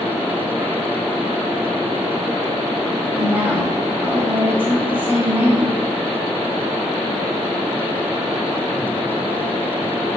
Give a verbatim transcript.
Now, always say no.